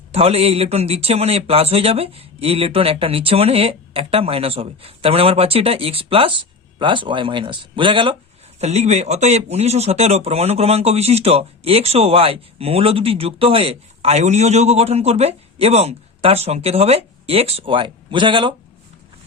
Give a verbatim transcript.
তাহলে এই ইলেকট্রন দিচ্ছে মানে এ প্লাস হয়ে যাবে, এই ইলেকট্রন একটা নিচ্ছে মানে এ একটা মাইনাস হবে। তার মানে আমরা পাচ্ছি এটা x plus plus Y minus. বোঝা গেল? তাহলে লিখবে অতএব উনিশশো সতেরো পরমাণু ক্রমাঙ্ক বিশিষ্ট এক্স ও ওয়াই মৌল দুটি যুক্ত হয়ে আয়নীয় যৌগ গঠন করবে এবং তার সংকেত হবে এক্স ওয়াই। বোঝা গেল?